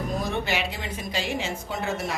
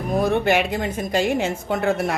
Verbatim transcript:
ಮೂರು ಬ್ಯಾಡಗೆ ಮೆಣಸಿನಕಾಯಿ ನೆನೆಸ್ಕೊಂಡಿರೋದನ್ನ